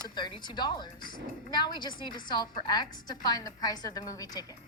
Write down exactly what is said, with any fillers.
to thirty-two dollars. Now we just need to solve for X to find the price of the movie ticket.